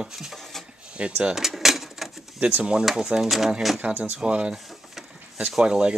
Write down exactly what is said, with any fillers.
It uh, did some wonderful things around here in Content Squad. Has quite a legacy.